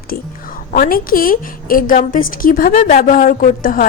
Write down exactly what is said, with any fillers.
অনেকেই এই গাম পেস্ট কিভাবে ব্যবহার করতে হয়